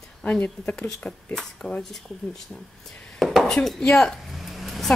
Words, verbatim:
А, нет, это крышка от персиковая, а здесь клубничная. В общем, я